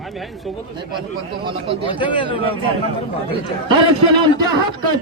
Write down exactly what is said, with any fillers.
आरक्षण आमच्या हक्काचं